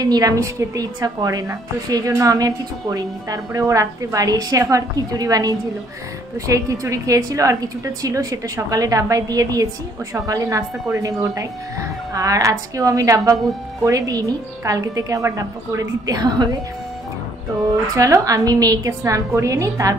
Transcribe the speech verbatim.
নিরামিষ খেতে ইচ্ছা করে না, তো সেই জন্য আমি আর কিছু করিনি। তারপরে ও রাত্রে বাড়ি এসে আবার খিচুড়ি বানিয়েছিল, তো সেই খিচুড়ি খেয়েছিল, আর কিছুটা ছিল সেটা সকালে ডাব্বায় দিয়ে দিয়েছি, ও সকালে নাস্তা করে নেবে ওটাই। আর আজকেও আমি ডাব্বা করে দিইনি, কালকে থেকে আবার ডাব্বা করে দিতে হবে। তো চলো আমি মেয়েকে স্নান করিয়ে নিই, তার